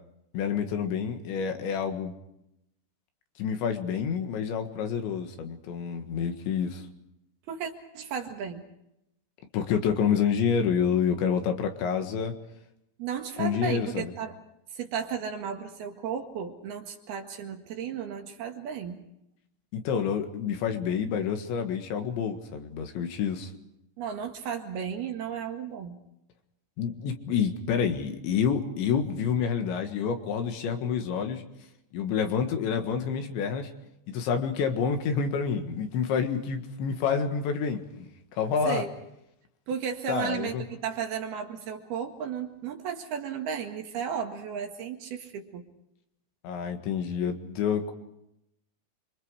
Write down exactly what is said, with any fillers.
Me alimentando bem é, é algo que me faz bem, mas é algo prazeroso, sabe? Então, meio que isso. Por que te faz bem? Porque eu tô economizando dinheiro e eu, eu quero voltar pra casa Não te com faz bem, dinheiro, porque sabe? tá, se tá fazendo mal pro seu corpo, não te tá te nutrindo, não te faz bem. Então, não- me faz bem, mas não necessariamente é algo bom, sabe? Basicamente isso. Não, não te faz bem e não é algo bom. E, e peraí, eu, eu vivo minha realidade, eu acordo, enxergo com meus olhos, eu levanto, eu levanto com minhas pernas, e tu sabe o que é bom e o que é ruim pra mim, o que me faz, o que me faz e o que me faz bem. Calma lá. Sei. Porque se é um Tá, alimento que eu- tá fazendo mal pro seu corpo, não, não tá te fazendo bem. Isso é óbvio, é científico. ah, entendi. Eu, eu